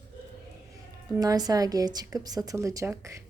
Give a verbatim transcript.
Bunlar sergiye çıkıp satılacak.